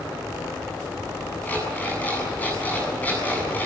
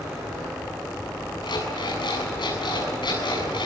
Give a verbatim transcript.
(no speech)